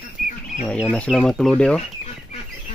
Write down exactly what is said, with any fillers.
Ayaw na sila maklode oh.